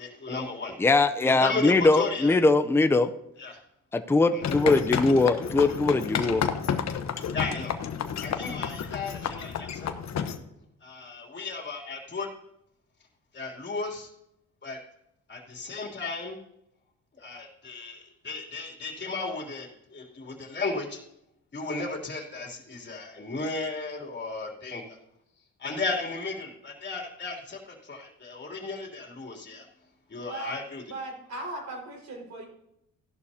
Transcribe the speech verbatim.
number one. Yeah, yeah, mido, mido, mido. A tuot kubur jiluo, tuot kubur jiluo. Yeah, I know. I think uh, we have a, a tuot that Luos, but at the same time, uh, they, they, they, they came out with a, with the language you will never tell that is a Nuer or Dinka. And they are in the middle, but they are they are separate tribes. Originally they are Luos here. You, but, I agree with but you. I have a question for you.